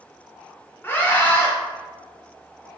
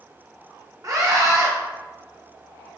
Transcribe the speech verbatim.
(no speech)